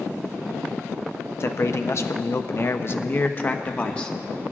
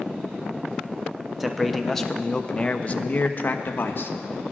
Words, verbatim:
Separating us from the open air was a mere tract of ice.